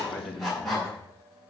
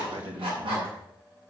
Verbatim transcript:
weitergemacht.